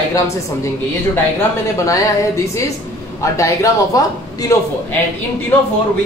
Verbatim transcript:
Diagram से समझेंगे। ये जो डायग्राम मैंने बनाया है, this is a diagram of a टिनोफोर, and in टिनोफोर we